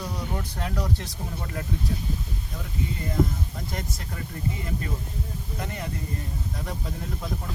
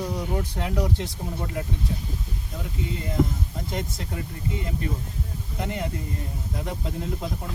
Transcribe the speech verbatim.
roads hand over చేసుకోమని కూడా letter ఇచ్చారు ఎవరికి పంచాయతీ సెక్రటరీకి ఎంపీఓ కానీ అది దాదాపు పది నెలలు పదకొండు